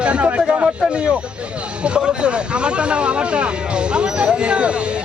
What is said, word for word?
আমারটা নিও আমারটা নাও আমারটা